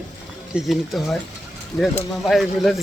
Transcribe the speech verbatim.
কী কিনতে হয় যেহেতু আমার ভাই বলে